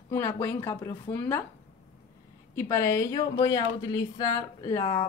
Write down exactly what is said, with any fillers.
una cuenca profunda y para ello voy a utilizar la